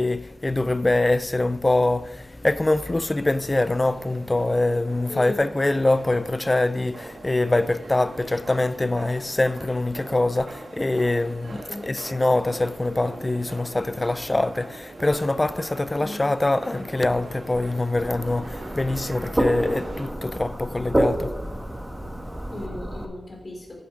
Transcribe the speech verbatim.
e dovrebbe essere un po'... è come un flusso di pensiero, no? Appunto, eh, fai, fai quello, poi procedi e vai per tappe, certamente, ma è sempre un'unica cosa e, e si nota se alcune parti sono state tralasciate. Però se una parte è stata tralasciata, anche le altre poi non verranno benissimo perché è tutto troppo collegato.